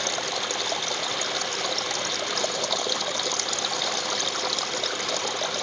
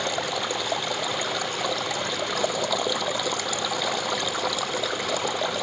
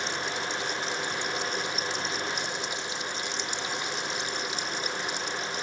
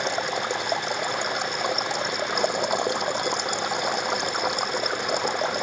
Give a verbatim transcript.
(no speech)